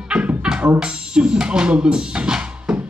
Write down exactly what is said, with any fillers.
Earth deuces on the loose.